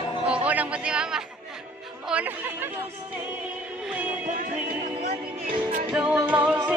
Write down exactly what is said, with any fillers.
Oo lang po si Mama. Oo na.